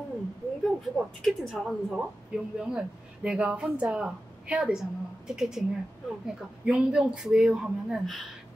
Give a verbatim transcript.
용병 그거 티켓팅 잘하는 사람? 용병은 내가 혼자 해야 되잖아 티켓팅을. 응. 그러니까 용병 구해요 하면은